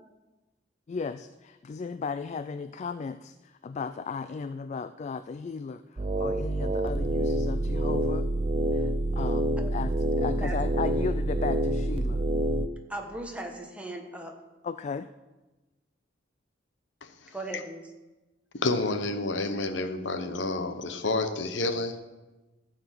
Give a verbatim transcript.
Yes. Does anybody have any comments about the I Am and about God the Healer or any of the other uses of Jehovah? Um, because I, I, I yielded it back to Sheila. Uh, Bruce has his hand up. Okay. Go ahead, Bruce. Good morning, everyone. Amen, everybody. Um, as far as the healing,